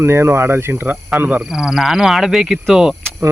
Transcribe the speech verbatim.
ನೇನು ಆಡಲ್ಸಿಂಟ್ರ ಅನ್ಬಾರ್ದು. ನಾನು ಆಡಬೇಕಿತ್ತು,